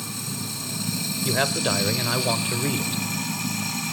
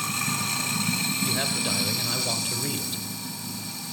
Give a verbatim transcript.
You have the diary, and I want to read it.